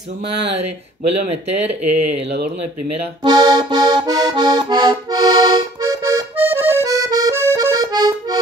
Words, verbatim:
Su madre. Vuelve a meter eh, el adorno de primera.